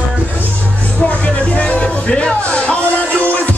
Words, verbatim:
Fucking attendant, bitch. All I do is